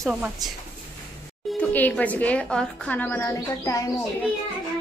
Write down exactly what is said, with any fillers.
So much. तो एक बज गए और खाना बनाने का टाइम हो गया।